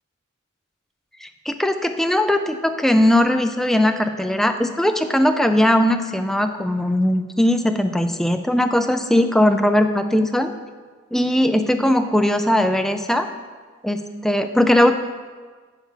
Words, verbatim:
¿Qué crees? Que tiene un ratito que no reviso bien la cartelera. Estuve checando que había una que se llamaba como Mickey setenta y siete, una cosa así, con Robert Pattinson, y estoy como curiosa de ver esa, este, porque la